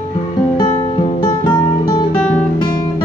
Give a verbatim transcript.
(no speech)